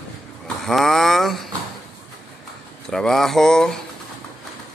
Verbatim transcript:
Ajá. Trabajo.